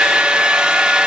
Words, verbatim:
(no speech)